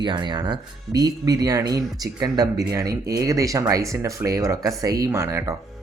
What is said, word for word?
ബിരിയാണിയാണ്. ബീഫ് ബിരിയാണിയും ചിക്കൻ ദം ബിരിയാണിയും ഏകദേശം റൈസിൻ്റെ ഫ്ലേവറൊക്കെ സെയിം ആണ് കേട്ടോ.